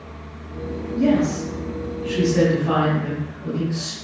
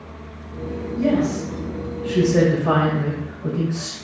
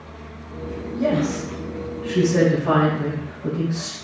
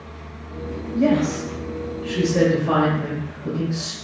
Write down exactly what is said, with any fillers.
"Yes," she said defiantly, looking